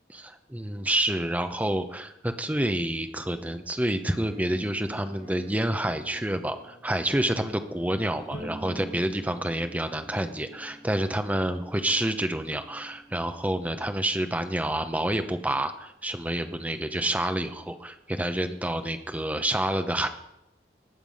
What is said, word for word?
嗯，是，然后那最可能最特别的就是他们的烟海雀吧，海雀是他们的国鸟嘛，然后在别的地方可能也比较难看见，但是他们会吃这种鸟，然后呢，他们是把鸟啊毛也不拔，什么也不那个，就杀了以后给它扔到那个杀了的海。